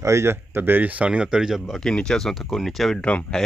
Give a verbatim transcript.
आई जा तो बेरी सानी उतरी जा बाकी नीचे सो तक नीचे भी ड्रम है।